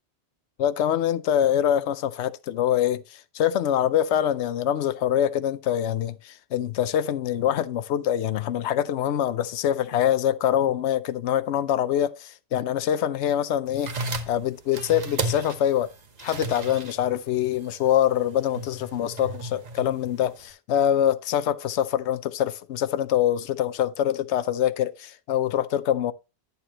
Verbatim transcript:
لا كمان انت ايه رأيك مثلا في حتة اللي هو ايه، شايف ان العربية فعلا يعني رمز الحرية كده؟ انت يعني انت شايف ان الواحد المفروض يعني من الحاجات المهمة او الأساسية في الحياة زي الكهرباء والمية كده ان هو يكون عنده عربية؟ يعني انا شايف ان هي مثلا ايه، آه، بت- بتسا- بتسافر في اي وقت، حد تعبان مش عارف ايه مشوار، بدل ما تصرف مواصلات مش كلام من ده. أه تسافرك في سفر، لو انت مسافر مسافر انت واسرتك مش هتضطر تدفع تذاكر او تروح تركب مواصلات.